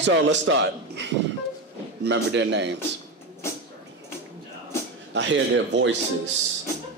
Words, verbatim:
So let's start. Remember their names. I hear their voices.